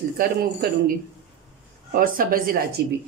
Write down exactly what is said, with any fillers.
कर मूव करूंगी और सब्ज़ इलायची भी।